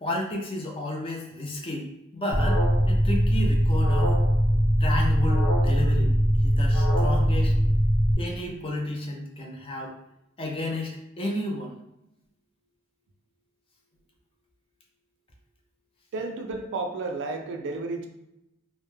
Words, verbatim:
Politics is always risky, but a tricky record of tangible delivery is the strongest any politician can have against anyone. tell to that popular like delivery